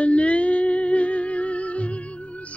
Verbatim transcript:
live